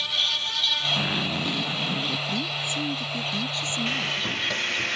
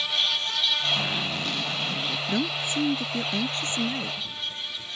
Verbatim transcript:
Don't seem to get anxious and worried.